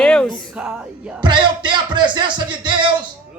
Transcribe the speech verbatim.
Deus. Para eu ter a presença de Deus,